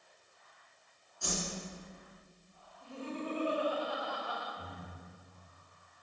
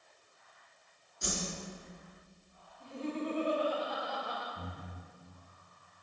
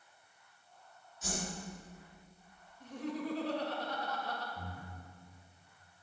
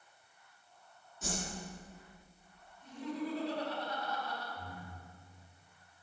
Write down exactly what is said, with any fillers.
(no speech)